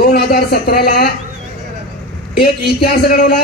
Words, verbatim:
दोन हजार सतराला एक इतिहास घडवला.